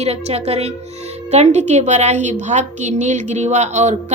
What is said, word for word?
रक्षा करें। कंठ के बराही भाग की नील ग्रीवा और